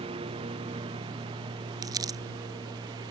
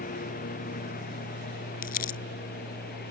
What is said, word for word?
(no speech)